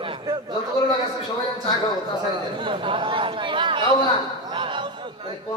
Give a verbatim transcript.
যতগুলো লাগাচ্ছে সবাই চা খাবো, তাছাড়া খাবো না।